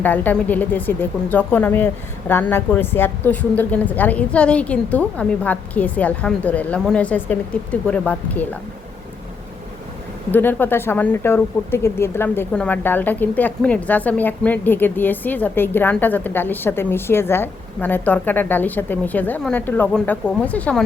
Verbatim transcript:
ডালটা আমি ঢেলে দিয়েছি। দেখুন যখন আমি রান্না করেছি এত সুন্দর কেন, আর এটাতেই কিন্তু আমি ভাত খেয়েছি আলহামদুলিল্লাহ। মনে হয়েছে আজকে আমি তৃপ্তি করে ভাত খেলাম। ধনের পাতা সামান্যটা ওর উপর থেকে দিয়ে দিলাম। দেখুন আমার ডালটা কিন্তু এক মিনিট জাস্ট আমি এক মিনিট ঢেকে দিয়েছি, যাতে এই গ্রানটা যাতে ডালির সাথে মিশিয়ে যায়, মানে তরকাটা ডালির সাথে মিশে যায়। মানে একটু লবণটা কম হয়েছে সামান্য।